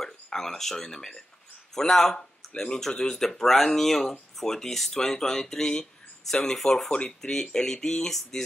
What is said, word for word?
I'm gonna show you in a minute. For now, let me introduce the brand new for these twenty twenty-three seventy-four forty-three L E Ds. This